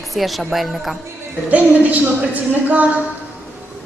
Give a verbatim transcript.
Олексія Шабельника. День медичного працівника